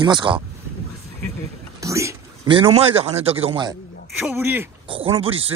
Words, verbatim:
いますか？ブリ。目の前で跳ねたけどお前。今日ブリ。ここのブリす